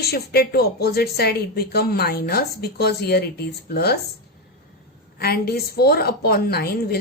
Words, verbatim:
shifted to opposite side, it become minus because here it is plus, and this four upon nine will